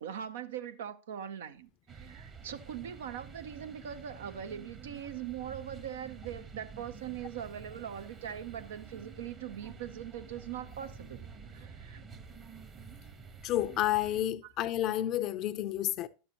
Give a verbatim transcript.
how much they will talk online. So could be one of the reason, because the availability is more over there. They, that person is available all the time, but then physically to be present, it is not possible. True, I I align with everything you said.